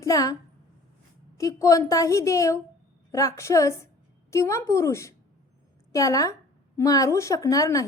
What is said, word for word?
सांगितला की कोणताही देव, राक्षस किंवा पुरुष त्याला मारू शकणार नाही.